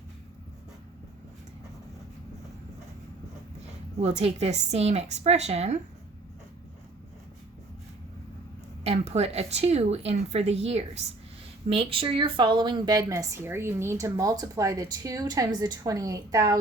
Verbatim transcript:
We'll take this same expression and put a two in for the years. Make sure you're following BEDMAS here. You need to multiply the two times the twenty-eight thousand